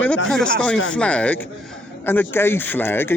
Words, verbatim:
With a Palestine flag and a gay flag.